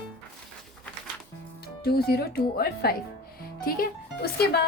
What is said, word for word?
To zero two और five, ठीक है। उसके बाद